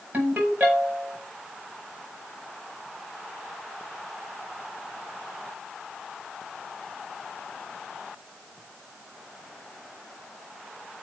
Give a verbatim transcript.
(no speech)